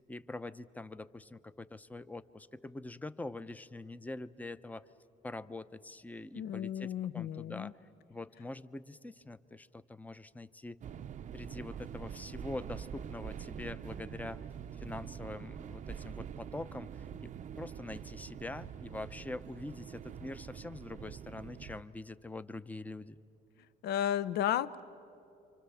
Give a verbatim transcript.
и проводить там, вот, допустим, какой-то свой отпуск, и ты будешь готова лишнюю неделю для этого поработать и и полететь потом Мгм. туда. Вот, может быть, действительно ты что-то можешь найти среди вот этого всего доступного тебе благодаря финансовым вот этим вот потокам, и просто найти себя, и вообще увидеть этот мир совсем с другой стороны, чем видят его другие люди. Э, да.